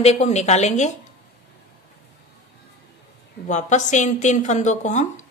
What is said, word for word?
देखो हम निकालेंगे, वापस से इन तीन फंदों को हम